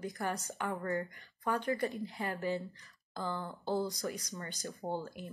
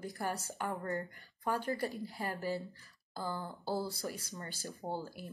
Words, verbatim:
because our Father God in heaven uh, also is merciful. Amen.